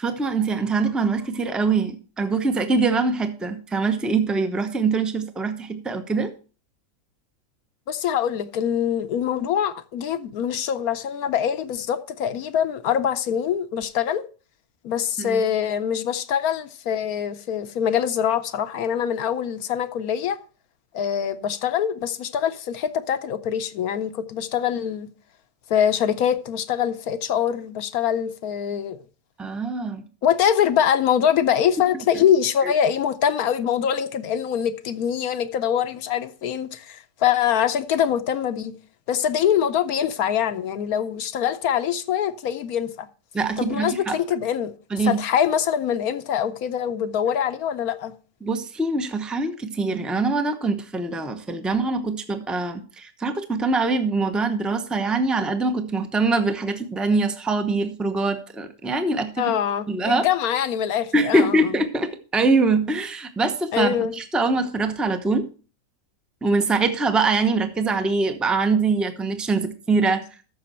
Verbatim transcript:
فاطمة، انت انت عندك معلومات كتير قوي، ارجوك انت اكيد جايباها من حتة. انت عملتي ايه؟ طيب رحتي انترنشيبس او رحتي حتة او كده؟ بصي هقولك ال- الموضوع جه من الشغل، عشان انا بقالي بالظبط تقريبا اربع سنين بشتغل. بس مم. آه، مش بشتغل في في في مجال الزراعة بصراحة. يعني انا من اول سنة كلية آه، بشتغل، بس بشتغل في الحتة بتاعت الاوبريشن. يعني كنت بشتغل في شركات، بشتغل في اتش ار، بشتغل في اه. وات ايفر بقى الموضوع بيبقى ايه. فتلاقيني شويه ايه مهتمه قوي بموضوع لينكد ان، وانك تبنيه وانك تدوري مش عارف فين. فعشان كده مهتمه بيه. بس صدقيني الموضوع بينفع، يعني يعني لو اشتغلتي عليه شويه تلاقيه بينفع. لا طب اكيد معاكي بمناسبه حق. لينكد ان، قوليلي. فاتحاه مثلا من امتى او كده وبتدوري عليه ولا لا؟ بصي، مش فاتحة من كتير. يعني انا وانا كنت في ال- في الجامعة ما كنتش ببقى صراحة كنت مهتمة قوي بموضوع الدراسة، يعني على قد ما كنت مهتمة بالحاجات التانية، صحابي، الخروجات، يعني الاكتيفيتي اه كلها. الجامعه يعني من الاخر. اه اه ايوه. بس ايوه. ففتحت اول ما اتخرجت على طول، ومن ساعتها بقى يعني مركزة عليه، بقى عندي كونكشنز كتيرة.